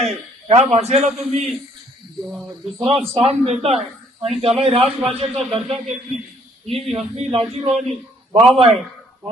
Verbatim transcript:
त्या भाषेला तुम्ही दुसरा स्थान देताय आणि त्याला राजभाषेचा दर्जा देत नाही, ही असली लाजीरवाणी बाब आहे.